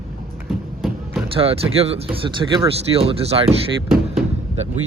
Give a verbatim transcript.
to, to give to, to give her steel the desired shape that we